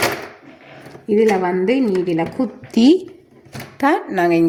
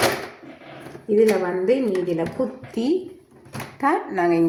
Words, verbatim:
இதில் வந்து நீடில் குத்தி தான் நாங்கள்